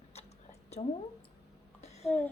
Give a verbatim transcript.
알았죠? 응.